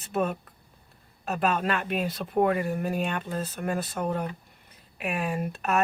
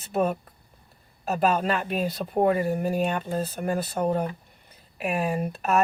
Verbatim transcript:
Facebook about not being supported in Minneapolis or Minnesota, and I